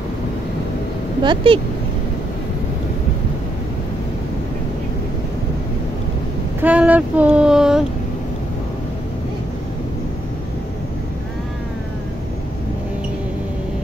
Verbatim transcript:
Batik. Colorful.